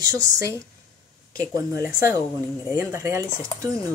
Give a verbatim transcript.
Yo sé que cuando las hago con ingredientes reales estoy